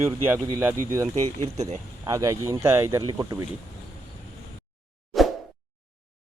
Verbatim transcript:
ಅಭಿವೃದ್ಧಿ ಆಗುವುದಿಲ್ಲ ಅದು ಇದು ಅಂತ ಇರ್ತದೆ. ಹಾಗಾಗಿ ಇಂಥ ಇದರಲ್ಲಿ ಕೊಟ್ಟು ಬಿಡಿ.